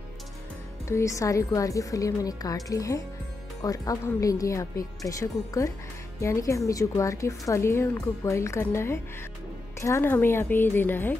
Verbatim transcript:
तो ये सारी गुआर की फलियाँ मैंने काट ली हैं और अब हम लेंगे यहाँ पे एक प्रेशर कुकर, यानी कि हमें जो गुआर की फली है उनको बॉईल करना है। ध्यान हमें यहाँ पे ये देना है